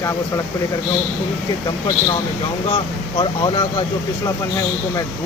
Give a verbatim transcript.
वो सड़क को लेकर के हूँ, उनके दम पर चुनाव में जाऊँगा और औला का जो पिछड़ापन है उनको मैं